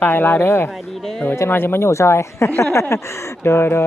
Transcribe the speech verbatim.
ไปลาเด้อโดยจะนอนจะมาอยู่ซอยโดยโดย